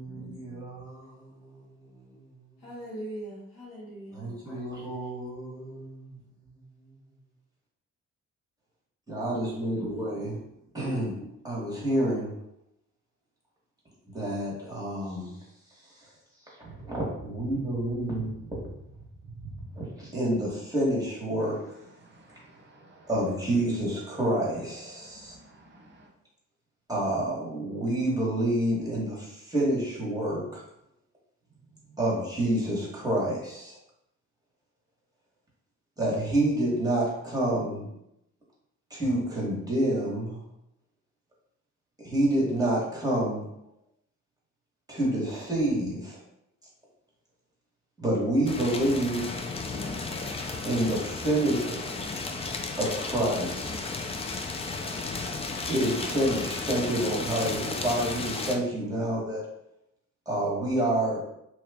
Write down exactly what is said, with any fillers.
Hallelujah. Hallelujah. Thank you, Lord. God has made a way. I was hearing that um, we believe in the finished work of Jesus Christ. Uh, we believe in the finished work of Jesus Christ. That he did not come to condemn. He did not come to deceive. But we believe in the finish of Christ. It is finished. Thank you, Lord. Father, we thank you now that uh, we are